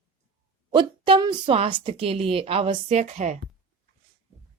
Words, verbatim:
उत्तम स्वास्थ्य के लिए आवश्यक है।